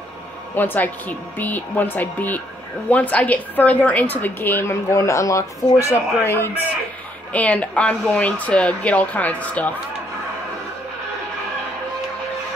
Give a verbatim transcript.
Once I keep beat, once I beat, once I get further into the game, I'm going to unlock force upgrades, and I'm going to get all kinds of stuff.